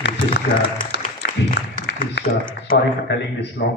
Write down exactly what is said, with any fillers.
It's just, uh, it's, uh, sorry for telling this long.